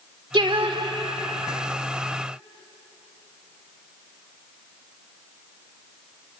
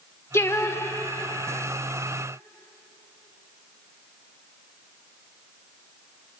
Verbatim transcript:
(no speech)